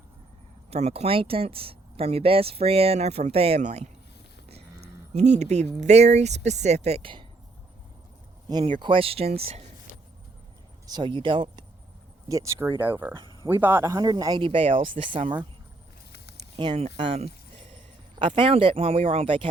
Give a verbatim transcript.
from acquaintance, from your best friend, or from family. You need to be very specific in your questions so you don't get screwed over. We bought one hundred eighty bales this summer, and um, I found it when we were on vacation.